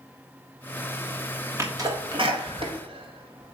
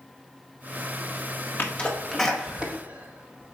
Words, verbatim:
(no speech)